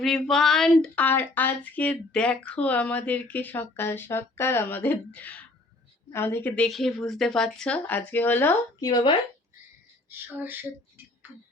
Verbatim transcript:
Everyone, আর আজকে দেখো আমাদেরকে সকাল সকাল আমাদের আমাদেরকে দেখে বুঝতে পারছো আজকে হলো কি বাবা? সরস্বতী পূজা।